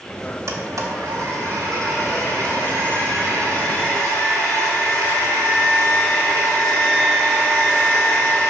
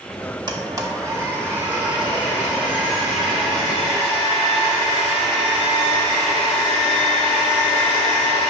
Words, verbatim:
(no speech)